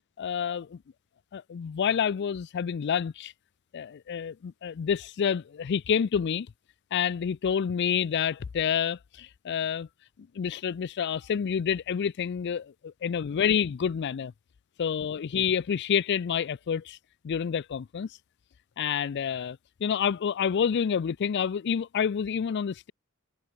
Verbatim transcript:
uh, uh, while I was having lunch, uh, uh, uh, this uh, he came to me and he told me that uh, uh, Mister Mister Asim, you did everything uh, in a very good manner. So he appreciated my efforts during that conference, and uh, you know I, I was doing everything. I was even I was even on the stage